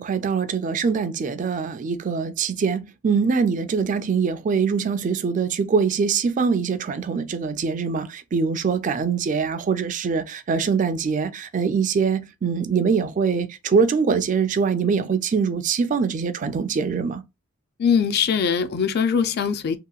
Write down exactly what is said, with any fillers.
快到了这个圣诞节的一个期间，嗯，那你的这个家庭也会入乡随俗的去过一些西方的一些传统的这个节日吗？比如说感恩节呀，或者是，呃，圣诞节，呃，一些嗯，你们也会除了中国的节日之外，你们也会进入西方的这些传统节日吗？嗯，是，我们说入乡随